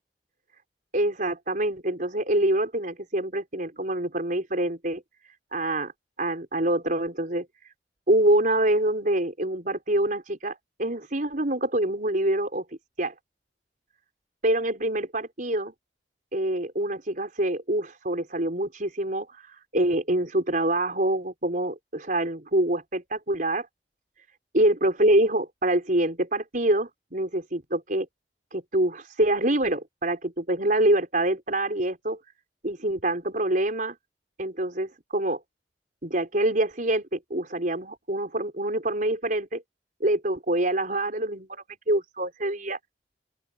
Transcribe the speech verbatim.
Exactamente, entonces el libro tenía que siempre tener como el uniforme diferente a, a- al otro, entonces hubo una vez donde en un partido una chica, en sí nosotros nunca tuvimos un libro oficial, pero en el primer partido eh, una chica se uf, sobresalió muchísimo eh, en su trabajo, como, o sea, el jugó espectacular y el profe le dijo, para el siguiente partido necesito que, que tú seas libero, para que tú tengas la libertad de entrar y eso, y sin tanto problema. Entonces, como ya que el día siguiente usaríamos un uniforme, un uniforme diferente, le tocó ella lavar el uniforme que usó ese día